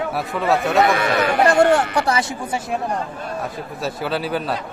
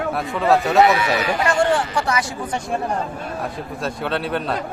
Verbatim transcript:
ছোট বাচ্চা ওটা কত চাই? ওটা কত আশি পঁচাশি হাজার। আশি পঁচাশি ওটা নেবেন না?